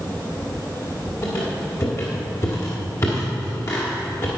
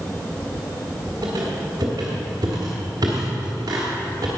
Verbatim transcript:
(no speech)